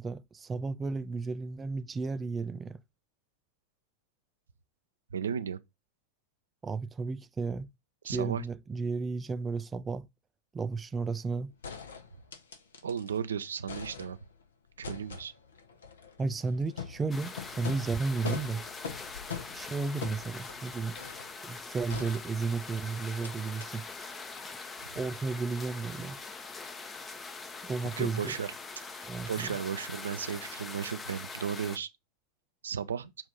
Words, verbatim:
Da sabah böyle güzelinden bir ciğer yiyelim ya. Öyle mi diyor? Abi tabii ki de ya. Sabah Ciğerinden, ciğeri yiyeceğim böyle sabah. Lavaşın orasını. oğlum doğru diyorsun, sandviç ne lan? Köylü müyüz? Hayır sandviç şöyle. Sandviç zaten yiyeceğim de. Şey olur mesela. Ne bileyim. Güzel böyle ezine peynirli böyle bilirsin. Ortaya böleceğim böyle. Yok, Domatesli. boş ver. Boş ver, boş ver. Ben senin fikrinden çok beğendim. Doğru diyorsun. Sabah